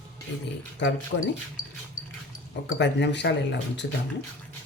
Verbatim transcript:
ఇది కలుపుకొని ఒక పది నిమిషాలు ఇలా ఉంచుదాము.